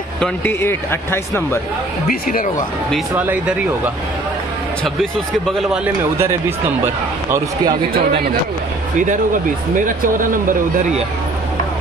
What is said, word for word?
अट्ठाईस, अट्ठाईस नंबर। बीस किधर होगा? बीस वाला इधर ही होगा। छब्बीस उसके बगल वाले में, उधर है बीस नंबर, और उसके आगे चौदह नंबर। इधर होगा बीस, मेरा चौदह नंबर है, उधर ही है।